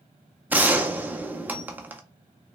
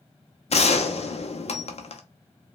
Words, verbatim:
(no speech)